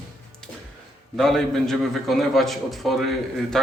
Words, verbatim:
Dalej będziemy wykonywać otwory tak